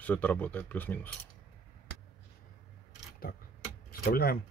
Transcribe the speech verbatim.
все это работает плюс-минус. Так, вставляем.